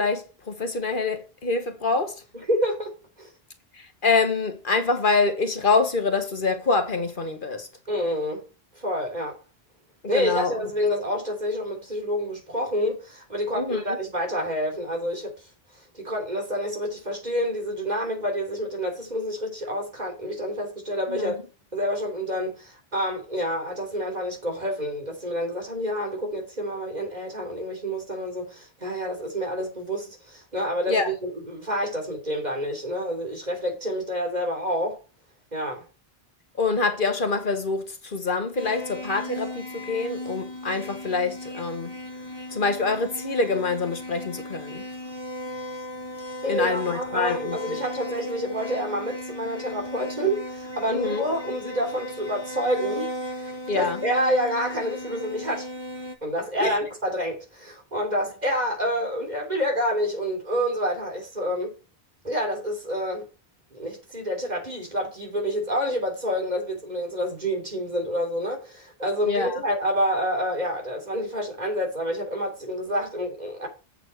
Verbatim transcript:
vielleicht professionelle Hilfe brauchst. ähm, einfach weil ich raushöre, dass du sehr co-abhängig von ihm bist. Mhm. Voll, ja. Nee, genau. Ich hatte deswegen das auch tatsächlich schon mit Psychologen besprochen, aber die konnten mhm. mir da nicht weiterhelfen. Also ich habe, die konnten das dann nicht so richtig verstehen, diese Dynamik, weil die sich mit dem Narzissmus nicht richtig auskannten, wie ich dann festgestellt habe, mhm. ich ja selber schon, und dann ähm, ja, hat das mir einfach nicht geholfen, dass sie mir dann gesagt haben, ja, wir gucken jetzt hier mal bei ihren Eltern und irgendwelchen Mustern und so, ja, ja, das ist mir alles bewusst, ne, aber deswegen yeah. fahre ich das mit dem dann nicht, ne, also ich reflektiere mich da ja selber auch, ja. Und habt ihr auch schon mal versucht, zusammen vielleicht zur Paartherapie zu gehen, um einfach vielleicht ähm, zum Beispiel eure Ziele gemeinsam besprechen zu können? In ja, einem neutralen Umfeld. Also ich habe tatsächlich, wollte er mal mit zu meiner Therapeutin, aber mhm. nur, um sie davon zu überzeugen, ja. dass er ja gar keine Gefühle für mich hat. Und dass er da nichts verdrängt. Und dass er, äh, und er will ja gar nicht und, und so weiter. Ich so, ähm, ja, das ist äh, nicht Ziel der Therapie. Ich glaube, die will mich jetzt auch nicht überzeugen, dass wir jetzt unbedingt so das Dream-Team sind oder so, ne? Also im ja. Gegenteil, aber äh, ja, das waren die falschen Ansätze. Aber ich habe immer zu ihm gesagt, im,